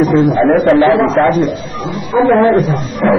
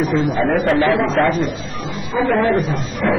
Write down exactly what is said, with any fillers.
أليس الله بكافر؟ الله هذا